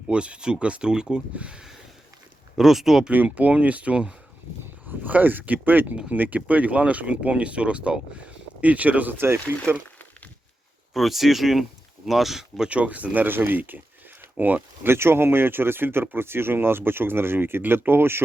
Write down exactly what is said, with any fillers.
ось в цю каструльку. Розтоплюємо повністю. Хай кипить, не кипить, головне, щоб він повністю розстав. І через оцей фільтр проціжуємо в наш бачок з нержавійки. О, для чого ми його через фільтр проціжуємо в наш бачок з нержавійки? Для того, щоб